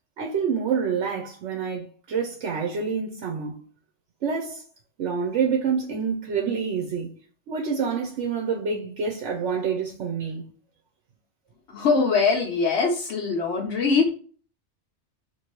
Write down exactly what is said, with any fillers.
I feel more relaxed when I dress casually in summer. Plus, laundry becomes incredibly easy, which is honestly one of the biggest advantages for me. Oh, well, yes, laundry.